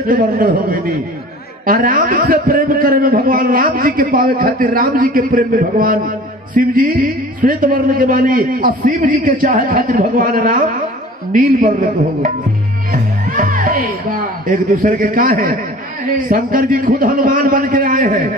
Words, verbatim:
वर्णन हो गई। राम से प्रेम करे में भगवान राम जी के पावे खातिर राम जी के प्रेम में भगवान शिव जी श्वेत वर्ण के बानी और शिव जी के चाहे खातिर भगवान राम नील वर्ण के हो गए। एक दूसरे के का है, शंकर जी खुद हनुमान बन के आए हैं।